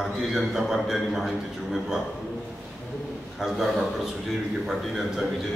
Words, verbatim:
Bharatiya Janata party आणि महायुतीचे उमेदवार खासदार डॉक्टर सुजय विखे पाटील यांचा विजय